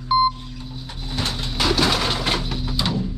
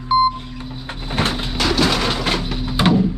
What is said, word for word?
(no speech)